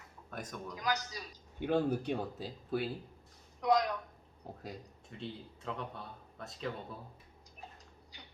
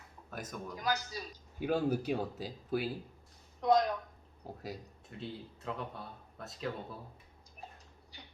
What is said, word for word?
맛있어 보여. 개맛있음. 이런 느낌 어때? 보이니? 좋아요. 오케이. 둘이 들어가 봐. 맛있게 먹어.